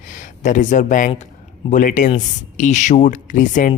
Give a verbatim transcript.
The Reserve Bank bulletins issued recently